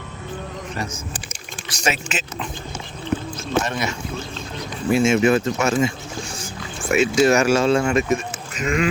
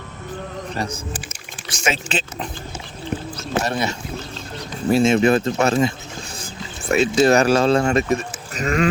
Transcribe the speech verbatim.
சைட்க்கு பாருங்க, மீன் எப்படி வந்து பாருங்க. ஃபைட்டு வேறு லெவலில் நடக்குது.